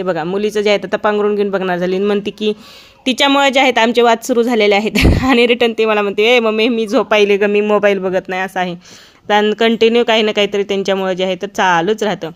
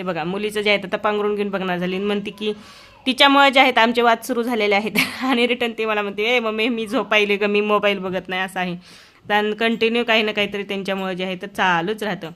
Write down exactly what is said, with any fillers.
बघा मुलीचं जे आहे आता पांघरून घेऊन बघणार झाली, म्हणते की तिच्यामुळे जे आहेत आमचे वाद सुरू झालेले आहेत आणि रिटर्न ती मला म्हणते ए मम्मी मी झोपायले ग, मी मोबाईल बघत नाही, असं आहे. तर कंटिन्यू काही ना काहीतरी त्यांच्यामुळे जे आहे तर चालूच राहतं.